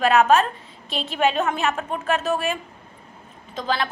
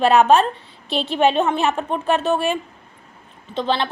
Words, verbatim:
बराबर के की वैल्यू हम यहाँ पर पुट कर दोगे तो वन